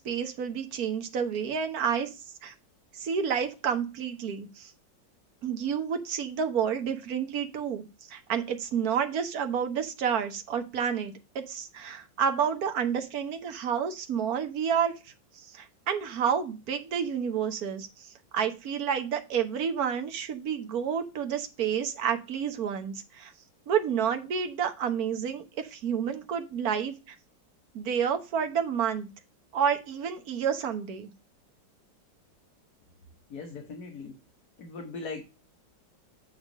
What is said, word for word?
space will be changed the way and I s- see life completely. You would see the world differently too. And it's not just about the stars or planet, it's about the understanding how small we are and how big the universe is. I feel like that everyone should be go to the space at least once. Would not be it the amazing if human could live there for the month or even year someday? Yes, definitely. It would be like